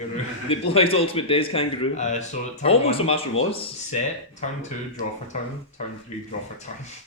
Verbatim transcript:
They played Ultimate Days Kangaroo. Uh, so Almost one, a Master Was. Set. Turn two, draw for turn. Turn three, draw for turn.